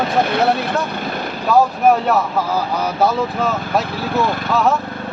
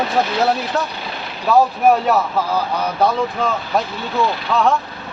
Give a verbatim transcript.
Daud na ya, Daud na baik liliko, ha ha.